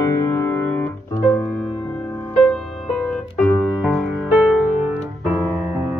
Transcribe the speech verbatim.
(no speech)